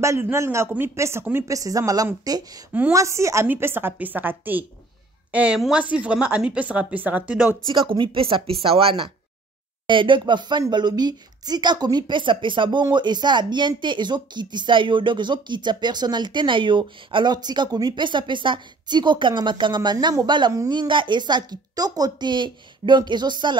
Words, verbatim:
bali nalinga ko mi pesa ko mi pesa za malamu te mwasi ami pesa ka pesa ka te eh mwasi vraiment ami pesa ka pesa ka te donc tika ko mi pesa pesa wana eh donc ba fan balobi tika ko mi pesa pesa bongo et ça la bien te ezo kitisa yo donc ezo kita personnalité na yo alors tika ko mi pesa pesa tiko kangama kangama na mobala muninga et ça kitoko te donc ezo sala